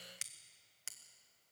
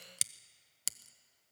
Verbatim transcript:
(no speech)